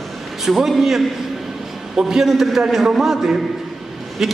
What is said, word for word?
Сьогодні об'єднані територіальні громади